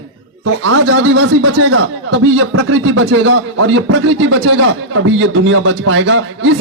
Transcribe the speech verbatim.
तो आज आदिवासी बचेगा तभी ये प्रकृति बचेगा, और ये प्रकृति बचेगा तभी ये दुनिया बच पाएगा। इस